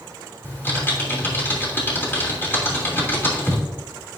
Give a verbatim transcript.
(no speech)